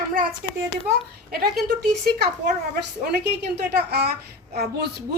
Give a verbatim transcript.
আমরা আজকে দিয়ে দেব। এটা কিন্তু টিসি কাপড়, আবার অনেকেই কিন্তু এটা